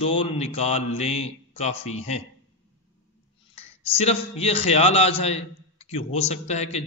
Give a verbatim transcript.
दो निकाल लें काफ़ी हैं। सिर्फ ये ख्याल आ जाए कि हो सकता है कि